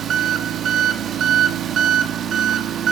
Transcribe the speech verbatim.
(no speech)